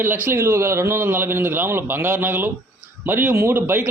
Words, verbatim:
లక్షల విలువ గల రెండు వందల నలభై ఎనిమిది గ్రాముల బంగారు నగలు మరియు మూడు బైక్